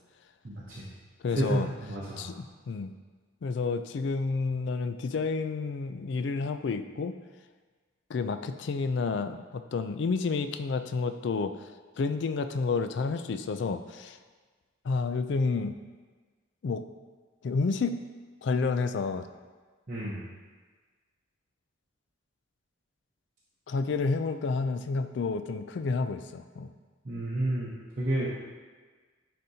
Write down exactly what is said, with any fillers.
맞지. 그래서 지, 맞아. 음, 그래서 지금 나는 디자인 일을 하고 있고 그 마케팅이나 어떤 이미지 메이킹 같은 것도 브랜딩 같은 거를 잘 할 수 있어서 아, 요즘 뭐 이렇게 음식 관련해서 음. 가게를 해볼까 하는 생각도 좀 크게 하고 있어. 어. 음. 되게